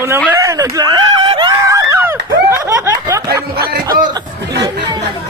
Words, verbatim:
Ako naman, nagla... Kayo mong kalaritos!